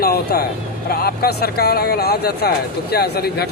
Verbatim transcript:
होता है और आपका सरकार अगर आ जाता है तो क्या सर घट